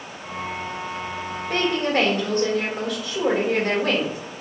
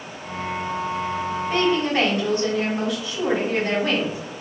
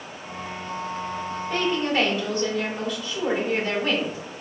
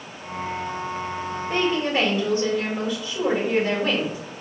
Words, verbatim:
Speaking of angels, and you're most sure to hear their wings,